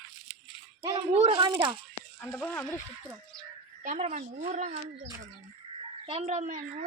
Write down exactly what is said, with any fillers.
ஏன் ஊரை காமிடா, அந்த பக்கம் அப்படியே சுற்றுறோம். கேமராமேன் ஊரெலாம் காமிச்சு கேமராமேன் கேமராமேன்